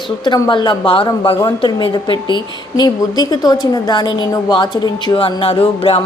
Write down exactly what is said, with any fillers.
సూత్రం వల్ల భారం భగవంతుడి మీద పెట్టి నీ బుద్ధికి తోచిన దానిని నువ్వు ఆచరించు అన్నారు బ్రాహ్మణ